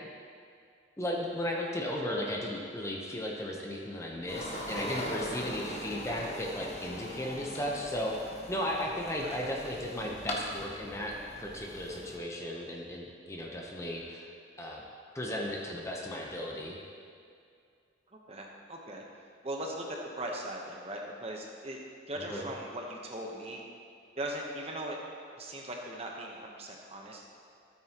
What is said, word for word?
Like, when I looked it over, like, I didn't really feel like there was anything that I missed, and I didn't receive any feedback that, like, indicated as such, so, no, I I think I I definitely did my best work in that particular situation and and, you know, definitely, uh, presented it to the best of my ability. Okay, okay. Well, let's look at the bright side then, right? Because it, judging Uh-huh. from what you told me, doesn't even though it seems like you're not being one hundred percent honest,